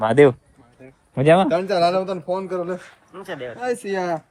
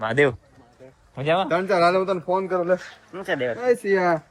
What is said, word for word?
મહાદેવ મજામાં ત્રણ ચાર હાલ હું તને ફોન કરું લે શું છે દેવ સિયા